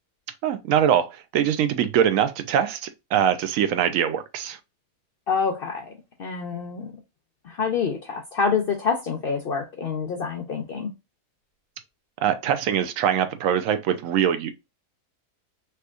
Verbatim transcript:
Uh, not at all. They just need to be good enough to test uh, to see if an idea works. Okay. And how do you test? How does the testing phase work in design thinking? Uh, testing is trying out the prototype with real